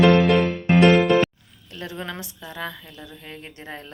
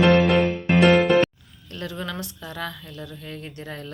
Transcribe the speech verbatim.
ಎಲ್ಲರಿಗೂ ನಮಸ್ಕಾರ. ಎಲ್ಲರೂ ಹೇಗಿದ್ದೀರಾ? ಎಲ್ಲ